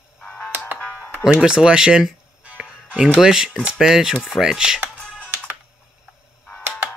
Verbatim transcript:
Language selection, English and Spanish or French.